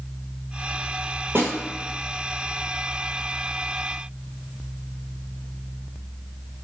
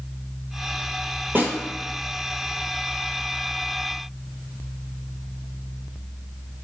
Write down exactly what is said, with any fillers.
(no speech)